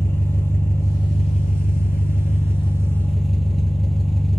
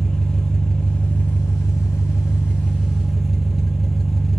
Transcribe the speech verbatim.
(no speech)